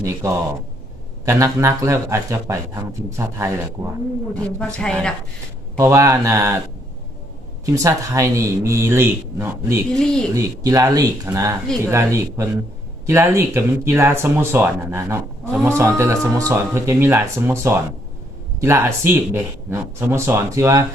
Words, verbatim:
นี่ก็กันนักๆแล้วอาจจะไปทางทีมชาติไทยแหละกว่าทีมชาติไทยน่ะเพราะว่าน่ะทีมชาติไทยนี่มีลีกเนาะลีกลีกกีฬาลีกนะกีฬาลีกเพิ่นกีฬาลีกก็เป็นกีฬาสโมสรน่ะนะเนาะสโมสรแต่ละสโมสรเพิ่นจะมีหลายสโมสรกีฬาอาชีพเด้เนาะสโมสรที่ว่า